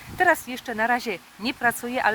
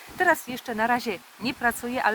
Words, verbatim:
Teraz jeszcze na razie nie pracuję, ale